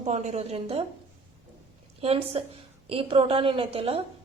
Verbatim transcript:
bond ಇರೋದ್ರಿಂದ hence ಈ proton ಏನೈತಲ್ಲ